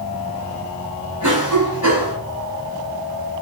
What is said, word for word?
(no speech)